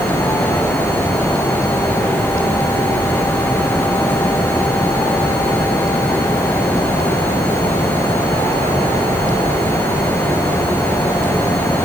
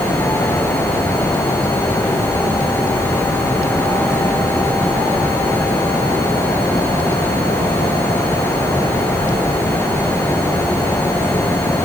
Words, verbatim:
(no speech)